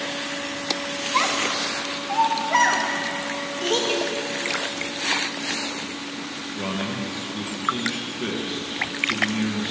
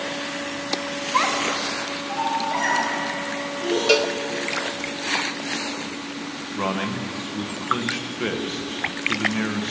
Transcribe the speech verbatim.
Running is fifth to the nearest